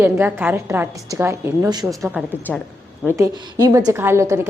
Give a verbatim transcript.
గా క్యారెక్టర్ ఆర్టిస్ట్గా ఎన్నో షోస్లో కనిపించాడు. అయితే ఈ మధ్య కాలంలో తనకి